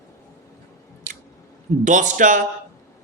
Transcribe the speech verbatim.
দশটা